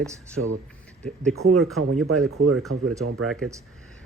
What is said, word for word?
So the, the cooler come when you buy the cooler, it comes with its own brackets.